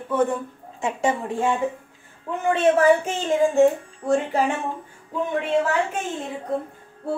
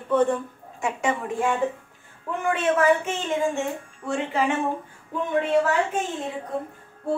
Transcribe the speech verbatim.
எப்போதும் தட்ட முடியாது. உன்னுடைய வாழ்க்கையிலிருந்து ஒரு கணமும் உன்னுடைய வாழ்க்கையில் இருக்கும்